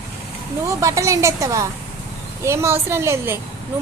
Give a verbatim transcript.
నువ్వు బట్టలు ఎండెత్తావా? ఏం అవసరం లేదులే.